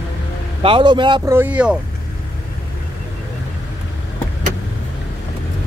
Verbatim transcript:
Pablo me ha prohibido.